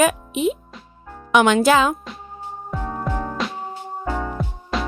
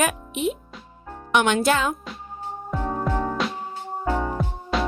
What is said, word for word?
i a menjar!